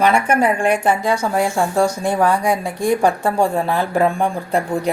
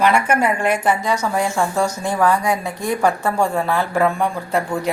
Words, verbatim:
வணக்கம் நேயர்களே, தஞ்சாவூர் சமையல் சந்தோஷினி. வாங்க, இன்னைக்கு பத்தொம்போது நாள் பிரம்ம முகூர்த்த பூஜை.